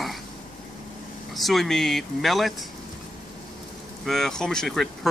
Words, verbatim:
עשוי ממלט וחומש שנקראת